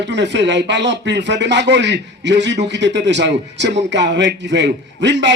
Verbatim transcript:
tourner ferraille, pas l'empile, faire démagogie. Jésus nous quitte tête ça. C'est mon cas avec qui fait.